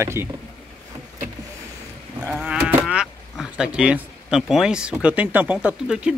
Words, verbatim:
Aqui. Ah, tá aqui. Tampões. O que eu tenho de tampão tá tudo aqui.